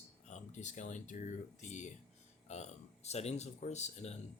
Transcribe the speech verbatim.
um, descaling through the um, settings, of course, and then